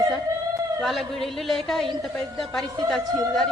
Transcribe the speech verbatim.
Sir వాళ్ళకు ఇల్లు లేక ఇంత పెద్ద పరిస్థితి వచ్చింది సార్.